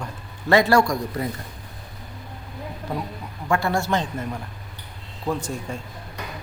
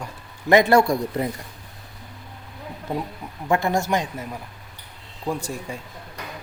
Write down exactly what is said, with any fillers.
Light लावू का ग प्रियंका? पण बटनच माहीत नाही मला कोणचं आहे काय.